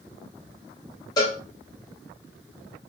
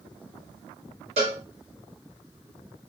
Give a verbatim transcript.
(no speech)